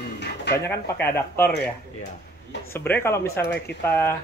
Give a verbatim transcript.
Hmm. Soalnya kan pakai adaptor ya. Iya. Sebenarnya kalau misalnya kita